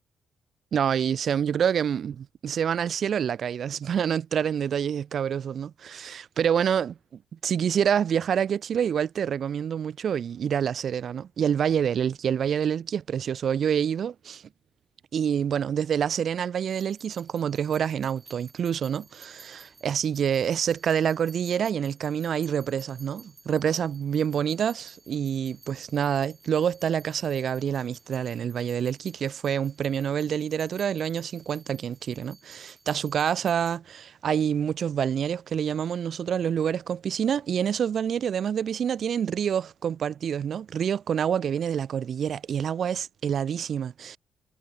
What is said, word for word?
No, y se- yo creo que mm, se van al cielo en la caída, para no entrar en detalles escabrosos, ¿no? Pero bueno, si quisieras viajar aquí a Chile, igual te recomiendo mucho i- ir a La Serena, ¿no? Y el Valle del Elqui. El Valle del Elqui es precioso. Yo he ido y bueno, desde La Serena al Valle del Elqui son como tres horas en auto, incluso, ¿no? Así que es cerca de la cordillera y en el camino hay represas, ¿no? Represas bien bonitas y pues nada, luego está la casa de Gabriela Mistral en el Valle del Elqui, que fue un premio Nobel de literatura en los años cincuenta aquí en Chile, ¿no? Está su casa, hay muchos balnearios que le llamamos nosotros a los lugares con piscina y en esos balnearios, además de piscina, tienen ríos compartidos, ¿no? Ríos con agua que viene de la cordillera y el agua es heladísima.